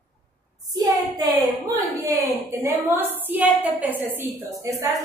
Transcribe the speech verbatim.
Siete. Muy bien. Tenemos siete pececitos. ¿Estás